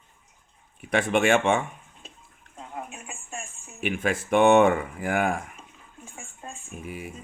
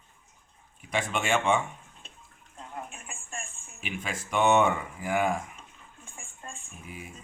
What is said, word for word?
Kita sebagai apa? Investasi. Investor, ya. Investasi.